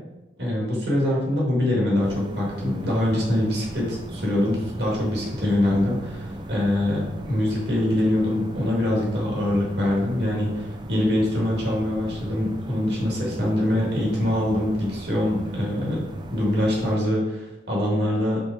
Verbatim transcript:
Ee, bu süre zarfında hobilerime daha çok baktım. Daha öncesinde hani bisiklet sürüyordum. Daha çok bisiklete yöneldim. Ee, müzikle ilgileniyordum. Ona birazcık daha ağırlık verdim. Yani yeni bir enstrüman çalmaya başladım. Onun dışında seslendirme eğitimi aldım. Diksiyon, e, dublaj tarzı alanlarda